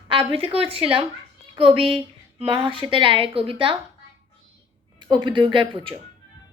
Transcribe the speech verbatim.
আবৃত্তি করছিলাম কবি মহাশ্বেতা রায়ের কবিতা অপু দুর্গার পুজো।